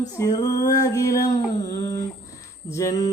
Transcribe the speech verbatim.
സിറകിലം Jan